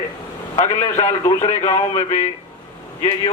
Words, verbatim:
अगले साल दूसरे गांव में भी ये